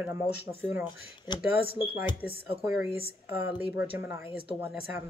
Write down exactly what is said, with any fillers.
an emotional funeral. And it does look like this Aquarius, uh, Libra, Gemini is the one that's having